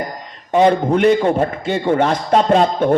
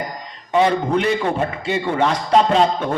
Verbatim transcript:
और भूले को भटके को रास्ता प्राप्त हो